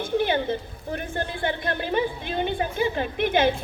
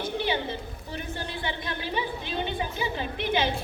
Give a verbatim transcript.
દેશની અંદર પુરુષોની સરખામણીમાં સ્ત્રીઓની સંખ્યા ઘટતી જાય છે.